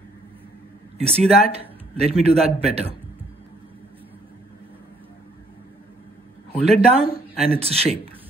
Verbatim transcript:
You see that? Let me do that better. Hold it down and it's a shape.